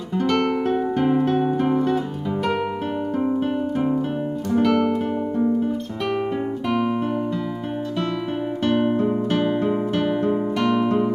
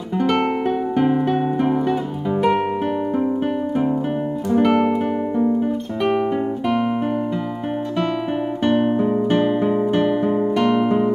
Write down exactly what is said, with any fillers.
(no speech)